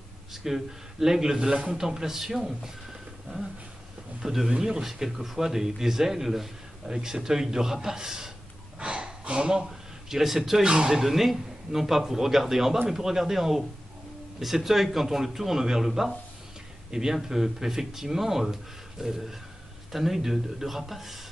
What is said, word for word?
Parce que l'aigle de la contemplation, hein, on peut devenir aussi quelquefois des, des aigles avec cet œil de rapace. Normalement, je dirais cet œil nous est donné, non pas pour regarder en bas, mais pour regarder en haut. Et cet œil, quand on le tourne vers le bas, eh bien, peut, peut effectivement, euh, euh, c'est un œil de, de, de rapace.